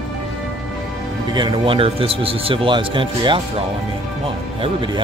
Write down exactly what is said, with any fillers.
I'm beginning to wonder if this was a civilized country after all. I mean, come on, everybody